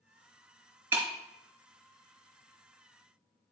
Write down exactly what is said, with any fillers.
(no speech)